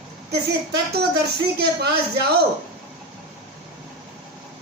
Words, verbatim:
किसी तत्वदर्शी के पास जाओ,